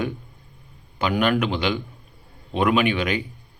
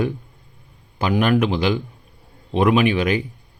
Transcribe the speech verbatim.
பன்னெண்டு முதல் ஒரு மணி வரை